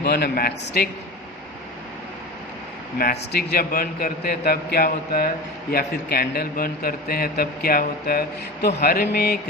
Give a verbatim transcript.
Burn अ matchstick, matchstick जब burn करते हैं तब क्या होता है, या फिर कैंडल बर्न करते हैं तब क्या होता है। तो हर में एक